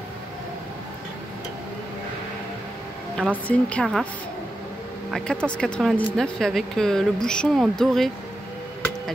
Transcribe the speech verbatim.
Alors c'est une carafe à quatorze quatre-vingt-dix-neuf et avec euh, le bouchon en doré.